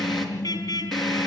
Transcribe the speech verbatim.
(no speech)